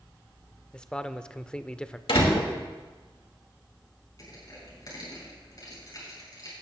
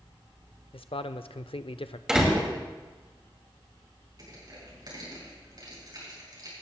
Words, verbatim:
This bottom was completely different.